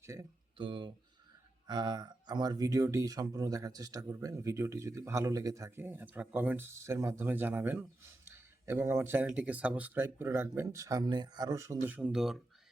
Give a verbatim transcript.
ওকে? তো আ আমার ভিডিওটি সম্পূর্ণ দেখার চেষ্টা করবেন। ভিডিওটি যদি ভালো লেগে থাকে আপনারা কমেন্টসের মাধ্যমে জানাবেন এবং আমার চ্যানেলটিকে সাবস্ক্রাইব করে রাখবেন। সামনে আরও সুন্দর, সুন্দর